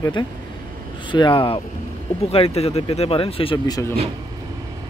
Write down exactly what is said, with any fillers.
পেতে উপকারিতা যাতে পেতে পারেন সেই সব বিষয়ের জন্য।